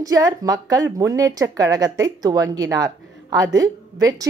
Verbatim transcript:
M G R மக்கள் முன்னேற்றக் கழகத்தை துவங்கினார். அது வெற்றி